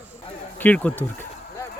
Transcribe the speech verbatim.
கீழ்கொத்தூருக்கு.